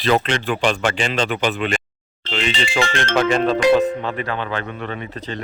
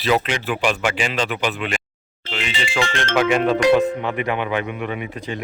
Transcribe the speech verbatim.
Chocolate দোপাস বা গেন্দা দোপাস বলি। তো এই যে চকলেট বা গেন্দা দোপাস মাদিটা আমার ভাই বন্ধুরা নিতে চাইলে